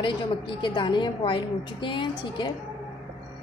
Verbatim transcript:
जो मक्की के दाने हैं बॉयल हो चुके हैं, ठीक है।